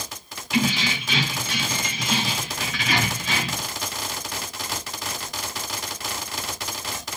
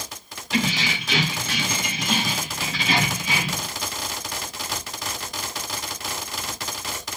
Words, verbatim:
(no speech)